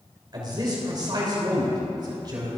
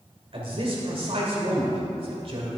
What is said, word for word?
At this precise moment, the joke